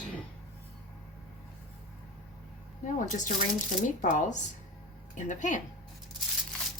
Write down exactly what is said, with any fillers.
Now we'll just arrange the meatballs in the pan.